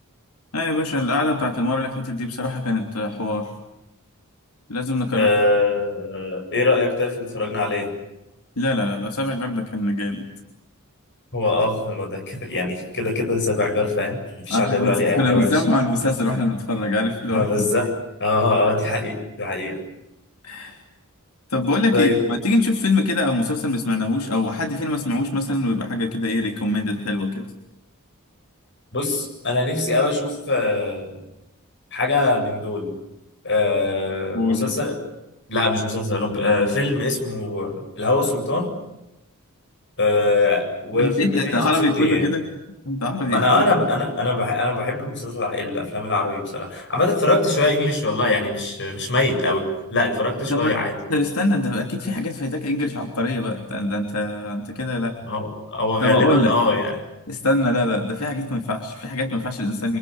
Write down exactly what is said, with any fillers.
اه يا باشا، القعدة بتاعت المرة اللي فاتت دي بصراحة كانت حوار. لازم نكررها. آه، ايه رأيك طيب في اللي اتفرجنا عليه؟ لا لا لا، سامع النهاردة كان جامد. هو اه هو ده كده يعني كده كده سابع جار فاهم مفيش حد اه يقول بس عليه اي كنا حاجة وحشة. بنسمع المسلسل واحنا بنتفرج، عارف اللي هو. ما بالظبط اه آه، دي حقيقة دي حقيقة. طب بقول لك ايه، ما طيب تيجي نشوف فيلم كده او مسلسل ما سمعناهوش او حد فينا ما سمعوش مثلا، ويبقى حاجة كده ايه ريكومندد حلوة كده. بص انا نفسي قوي اشوف آه، حاجة من دول. آه، قول. مسلسل. لا مش مسلسل يا رب، آه، فيلم اسمه الهوى سلطان. آه، انت انت أنت وفيلمين عربي كله كده. اسطوريين. انت ما عربي. انا انا انا انا بحب انا بحب المسلسل الافلام العربيه بصراحه. عمال اتفرجت شويه انجليش والله يعني مش مش ميت قوي. لا اتفرجت طب شويه عادي. طب استنى، انت اكيد في حاجات فايتاك انجلش عبقرية بقى، ده ده انت انت كده لا. او او طب اقول غالبا لك، اه يعني. استنى، لا لا، ده في حاجات ما ينفعش، في حاجات ما ينفعش الانسان